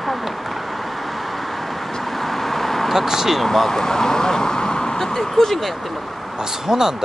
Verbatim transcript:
多分タクシーのマークは何もないの？だって個人がやってます。あ、そうなんだ。